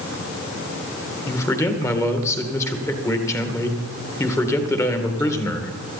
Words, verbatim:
"You forget, my love," said Mister Pickwick gently, "you forget that I am a prisoner."